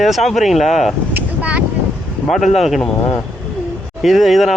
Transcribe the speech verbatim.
இதை சாப்பிட்றீங்களா? பாட்டில் தான் வைக்கணுமா? இது இதை நான்